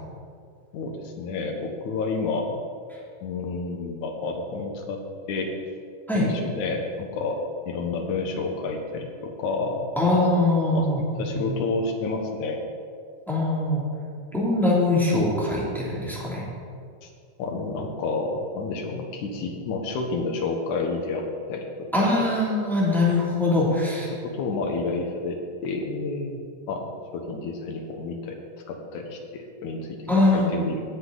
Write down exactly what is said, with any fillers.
そうですね。僕は今、うーん、まあ、パソコンを使って、なんでしょはい。うね。なんか、いろんな文章を書いたりとか、あまあ、そういった仕事をしてますね。あ、ああ、どんな文章を書いてるんですかね？まあ、でもなんか、なんでしょう、まあ、記事、まあ、商品の紹介にであったりとか、ああ、なるほど。そういったことをまあ依頼されて、まあ、商品実際にこう見たり使ったりして、それについてこう書いてああ。みる